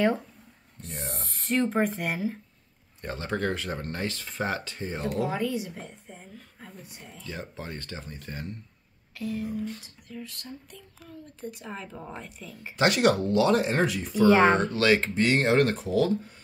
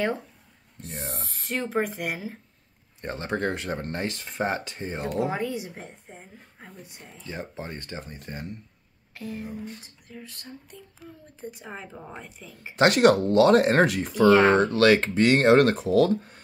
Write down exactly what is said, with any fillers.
Yeah. Super thin. Yeah, leopard gecko should have a nice fat tail. The body is a bit thin, I would say. Yep, body is definitely thin. And oh. there's something wrong with its eyeball, I think. It's actually got a lot of energy for yeah. like being out in the cold.